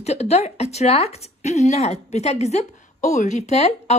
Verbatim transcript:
تقدر attract إنها بتجذب or repel